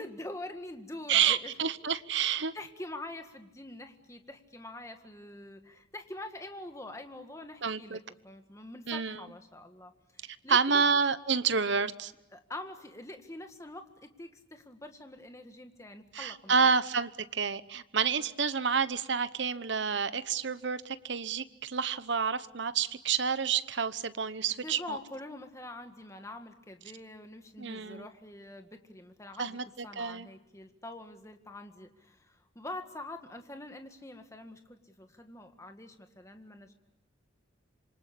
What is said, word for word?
تدوّرني تدور تحكي معايا في الدين نحكي، تحكي معايا في ال تحكي معايا في أي موضوع، أي موضوع نحكي فهمتِك. لك فهمت، م منفتحة إمم. ما شاء الله. لكن أما introvert. أما في لأ في نفس الوقت it takes تاخذ برشا من الenergy نتاعي، نتقلّق من بعد. آه فهمتِك أي. معناها أنتِ تنجم عادي ساعة كاملة extrovert هكا يجيك لحظة عرفت ما عادش فيك شارج كهو c'est bon you c'est switch bon off. نقول لهم مثلًا عندي ما نعمل كذا ونمشي نهز إمم. روحي بكري، مثلًا عندي فهمتِك بالصنعة أي. هيك لتوا ما زلت عندي. وبعد ساعات مثلًا أنا شنيا مثلًا مشكلتي في الخدمة وعلاش مثلًا ما نج